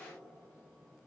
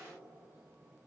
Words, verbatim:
(no speech)